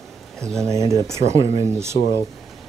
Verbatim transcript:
And then I ended up throwing them in the soil